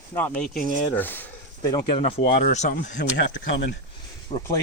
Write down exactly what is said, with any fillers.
not making it, or they don't get enough water or something, and we have to come and replace